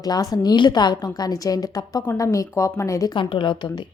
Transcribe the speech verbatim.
Glass నీళ్లు తాగటం కానీ చేయండి, తప్పకుండా మీ కోపం అనేది కంట్రోల్ అవుతుంది.